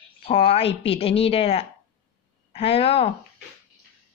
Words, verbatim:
พอไอ้ปิดไอ้นี่ได้ละฮัลโหล